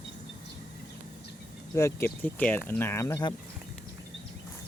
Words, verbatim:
เพื่อเก็บที่แก่หนามนะครับ